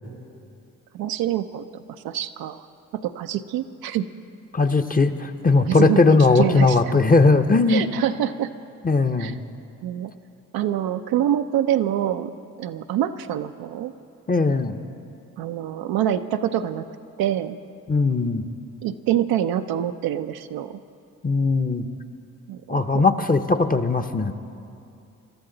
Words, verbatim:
からしれんこんと馬刺しか。あと、カジキ。カジキ。でも取れてるのは沖縄という。ええ、ね、あの、熊本でも、あの、天草の方、ええ、あの、まだ行ったことがなくて、うん、行ってみたいなと思ってるんですよ。うん。あ、天草行ったことありますね。